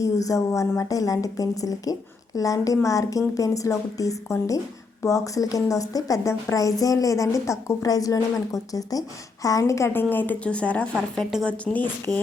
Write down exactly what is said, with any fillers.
Use అవ్వవు అనమాట ఇలాంటి పెన్సిల్కి. ఇలాంటి మార్కింగ్ పెన్సిల్ ఒకటి తీసుకోండి. బాక్సుల కింద వస్తాయి, పెద్ద ప్రైజ్ ఏం లేదండి, తక్కువ ప్రైస్లోనే మనకు వచ్చేస్తాయి. హ్యాండ్ కటింగ్ అయితే చూసారా పర్ఫెక్ట్గా వచ్చింది. ఈ స్కేల్